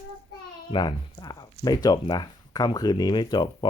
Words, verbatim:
นั่นไม่จบนะค่ำคืนนี้ไม่จบ